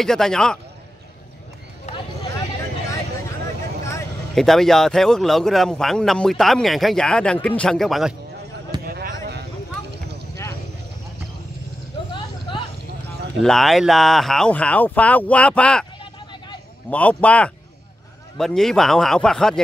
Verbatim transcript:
cho tay nhỏ. Hiện tại bây giờ theo ước lượng có ra khoảng năm mươi tám nghìn khán giả đang kính sân các bạn ơi. Lại là Hảo Hảo phá quá phá một ba. Bên Nhí và Hảo Hảo phát hết nha.